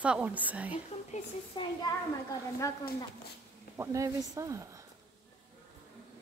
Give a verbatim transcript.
What's that one say? Oh my god, I'm not going that way. What name is that?